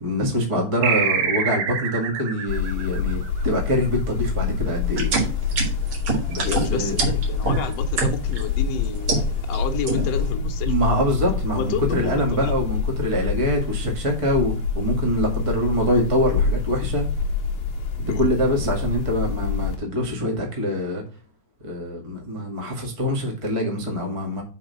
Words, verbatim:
الناس مش مقدرة وجع البطن ده ممكن ي- يعني تبقى كاره بيه الطبيخ بعد كده قد ايه. هي مش بس بس كده، يعني وجع البطن ده ممكن يوديني اقعد لي يومين ثلاثه في المستشفى. ما اه بالظبط، ما هو من كتر بطول الألم بقى بطول ومن كتر العلاجات والشكشكة و... وممكن لا قدر الله الموضوع يتطور لحاجات وحشة. ده كل ده بس عشان انت ما, ما, ما تدلوش شوية أكل، آه، ما, ما ما حفظتهمش في التلاجة مثلا، أو ما, ما